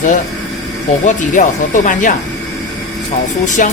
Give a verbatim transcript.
火锅底料和豆瓣酱炒出香